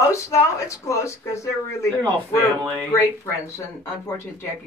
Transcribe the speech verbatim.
Close, though. It's close because they're really they're all family. We're great friends, and unfortunately, Jackie